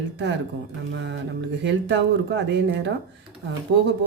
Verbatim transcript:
ஹெல்த்தாக இருக்கும். நம்ம நம்மளுக்கு ஹெல்த்தாகவும் இருக்கும், அதே நேரம் போக போக